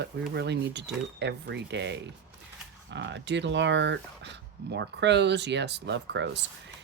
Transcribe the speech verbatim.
But we really need to do every day. Uh, doodle art, more crows. Yes, love crows.